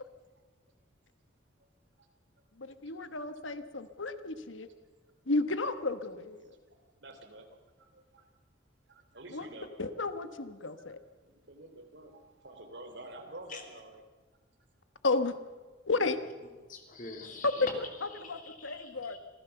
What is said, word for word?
But if you were gonna say some freaky shit, you can also go to hell. That's a bet. At least well, you know. You know what you were gonna say. Oh, wait. I'm talking about the same garden.